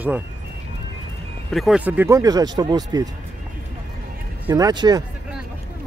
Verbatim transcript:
Приходится бегом бежать, чтобы успеть. Иначе